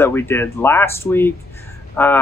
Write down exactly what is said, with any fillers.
that we did last week. Uh,